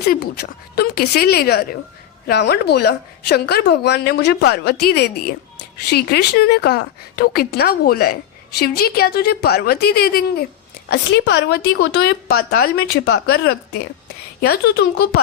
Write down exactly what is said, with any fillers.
से पूछा, तुम किसे ले जा रहे हो? रावण बोला, शंकर भगवान ने मुझे पार्वती दे दी है। श्री कृष्ण ने कहा, तो कितना भोला है, शिवजी क्या तुझे पार्वती दे देंगे? असली पार्वती को तो ये पाताल में छिपा कर रखते हैं, या तो तुमको